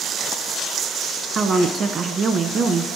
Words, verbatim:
how long it took, I have no way of knowing.